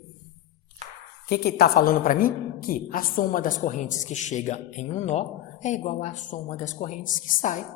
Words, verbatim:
O que que está falando para mim? Que a soma das correntes que chega em um nó é igual à soma das correntes que sai